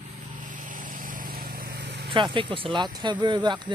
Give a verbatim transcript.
Traffic was a lot heavier back then.